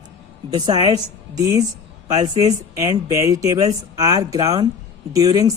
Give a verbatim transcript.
Besides, these pulses and vegetables are ground during